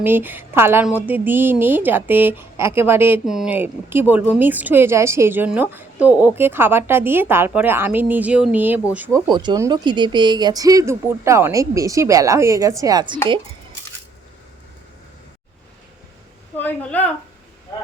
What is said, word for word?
আমি থালার মধ্যে দিইনি যাতে একেবারে কি বলবো মিক্সড হয়ে যায় সেই জন্য। তো ওকে খাবারটা দিয়ে তারপরে আমি নিজেও নিয়ে বসবো। প্রচণ্ড খিদে পেয়ে গেছে, দুপুরটা অনেক বেশি বেলা হয়ে গেছে আজকে। হলো